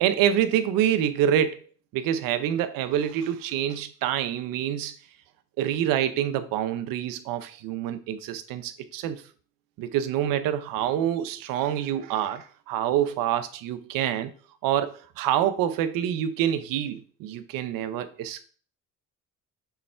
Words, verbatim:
and everything we regret, because having the ability to change time means rewriting the boundaries of human existence itself. Because no matter how strong you are, how fast you can, or how perfectly you can heal, you can never